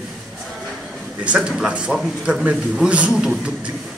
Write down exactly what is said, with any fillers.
Et cette plateforme permet de résoudre